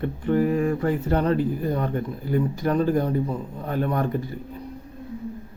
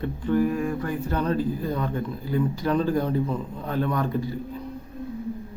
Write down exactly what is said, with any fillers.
എത്ര പ്രൈസിലാണ് അടി മാർക്കറ്റിന് ലിമിറ്റിലാണ് എടുക്കാൻ വേണ്ടി പോകുന്നത് അല്ല മാർക്കറ്റിൽ